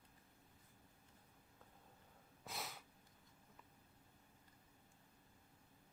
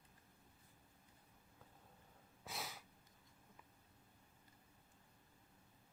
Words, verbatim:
(no speech)